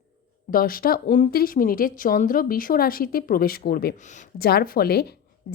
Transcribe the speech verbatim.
দশটা উনত্রিশ মিনিটে চন্দ্র বৃষ রাশিতে প্রবেশ করবে, যার ফলে